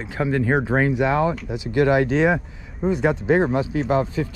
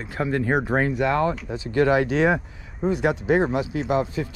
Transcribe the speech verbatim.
It comes in here, drains out. That's a good idea. Who's got the bigger? Must be about fifteen.